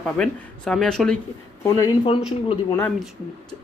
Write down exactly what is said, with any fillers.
পাবেন। সো আমি আসলে ফোনের ইনফরমেশনগুলো দিব না, আমি